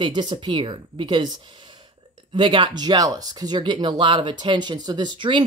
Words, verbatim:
they disappeared because they got jealous because you're getting a lot of attention. So this dream